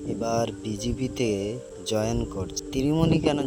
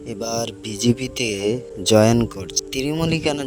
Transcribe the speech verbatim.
এবার বিজেপিতে জয়েন করছে। তৃণমূলই কেন